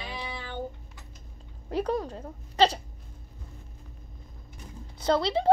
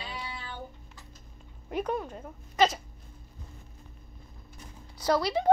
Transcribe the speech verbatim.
Ow. Where are you going, Jason? Gotcha. So we've been